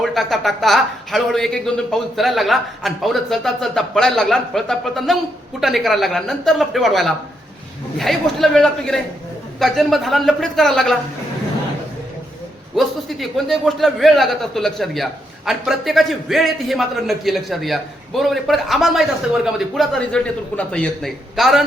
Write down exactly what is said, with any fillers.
पाऊल टाकता टाकता हळूहळू एक एक दोन दोन पाऊल चालायला लागला आणि पाऊल चलता चलता पळायला लागला आणि पळता पळता नम कुटाने करायला लागला, नंतर लफडे वाढवायला. ह्याही गोष्टीला वेळ लागतो की रे, का जन्म झाला आणि लफडेच करायला लागला. वस्तुस्थिती कोणत्याही गोष्टीला वेळ लागत असतो, लक्षात घ्या. आणि प्रत्येकाची वेळ येते हे मात्र नक्की लक्षात घ्या. बरोबर आहे. परत आम्हाला माहित असतं वर्गामध्ये कुणाचा रिझल्ट येतो कुणाचा येत नाही. कारण